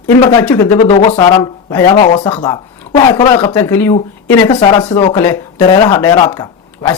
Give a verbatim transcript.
in marka jirka dibadda uga saaran waxyaabaha wasakhda waxa kale ay qabtaan kaliyu inay ka saaraan sidoo kale dareeraha dheeraadka